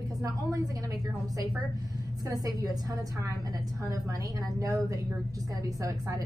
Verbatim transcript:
because not only is it going to make your home safer, it's going to save you a ton of time and a ton of money, and I know that you're just going to be so excited